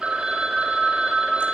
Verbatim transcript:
(no speech)